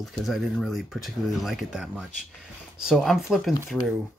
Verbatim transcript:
because I didn't really particularly like it that much. So I'm flipping through